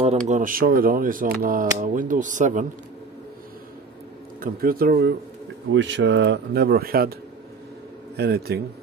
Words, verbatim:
What I'm going to show it on is on uh, Windows seven computer, which uh, never had anything.